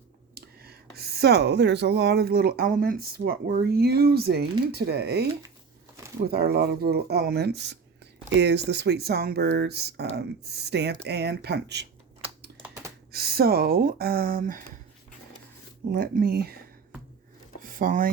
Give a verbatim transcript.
So there's a lot of little elements what we're using today with our lot of little elements is the Sweet Songbirds um, stamp and punch. So um, let me find